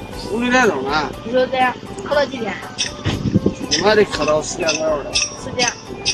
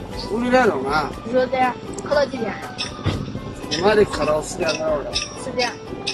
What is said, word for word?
手里来弄啊？你说这样，磕到几点？你妈得磕到十点左右了。十点。